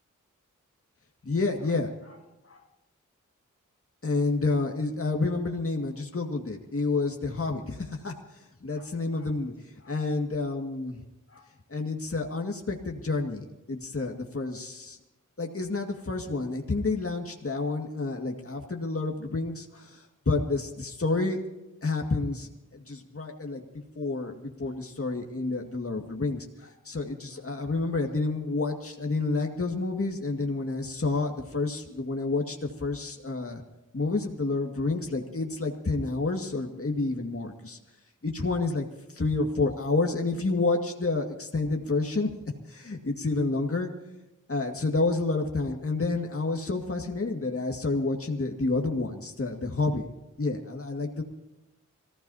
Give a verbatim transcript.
Yeah, yeah. And uh, is- I remember the name. I just googled it. It was The Hobbit. That's the name of the movie. And um, and it's an unexpected journey. It's uh, the first, like it's not the first one. I think they launched that one uh, like after the Lord of the Rings, but this the story happens just right uh, like before before the story in the, the Lord of the Rings. So it just I I remember I didn't watch I didn't like those movies, and then when I saw the first when I watched the first uh, movies of the Lord of the Rings, like it's like ten hours or maybe even more because each one is like three or four hours, and if you watch the extended version, it's even longer. Uh, so that was a lot of time, and then I was so fascinated that I started watching the, the other ones, the the Hobbit. Yeah, I, I like the